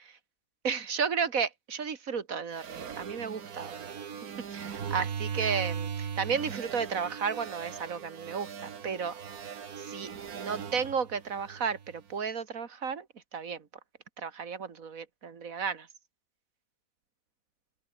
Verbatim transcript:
Yo creo que yo disfruto de dormir, a mí me gusta dormir. Así que también disfruto de trabajar cuando es algo que a mí me gusta, pero si no tengo que trabajar, pero puedo trabajar, está bien, porque trabajaría cuando tuviera- tendría ganas.